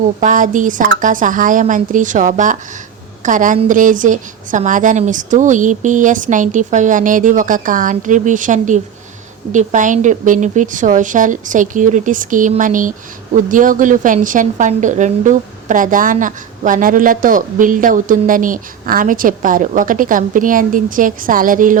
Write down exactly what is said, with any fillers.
ఉపాధి శాఖ సహాయ మంత్రి శోభా కరంద్లాజే సమాధానమిస్తూ ఈపీఎస్ నైంటీ ఫైవ్ అనేది ఒక contribution D defined benefit social security scheme అని, ఉద్యోగులు పెన్షన్ ఫండ్ రెండు ప్రధాన వనరులతో బిల్డ్ అవుతుందని ఆమె చెప్పారు. ఒకటి కంపెనీ అందించే సాలరీలో